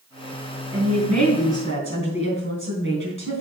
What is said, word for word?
And he had made these bets under the influence of Major Tifto.